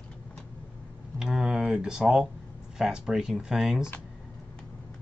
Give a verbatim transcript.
Uh, Gasol, fast breaking things.